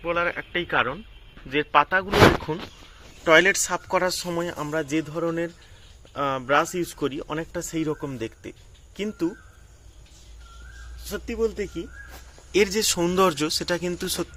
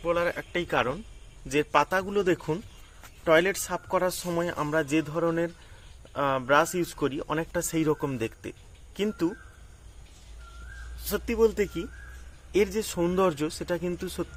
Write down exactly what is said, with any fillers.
বলার একটাই কারণ যে পাতাগুলো দেখুন, টয়লেট সাফ করার সময় আমরা যে ধরনের ব্রাশ ইউজ করি অনেকটা সেই রকম দেখতে, কিন্তু সত্যি বলতে কি এর যে সৌন্দর্য সেটা কিন্তু সত্যি